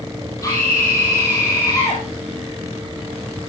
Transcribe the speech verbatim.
(no speech)